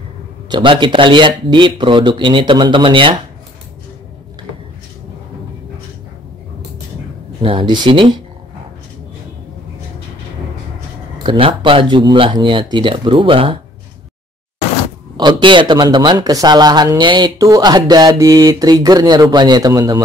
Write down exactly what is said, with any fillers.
Coba kita lihat di produk ini teman-teman ya. Nah, di sini kenapa jumlahnya tidak berubah? Oke ya teman-teman, kesalahannya itu ada di triggernya rupanya ya teman-teman.